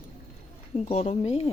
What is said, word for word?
গরমে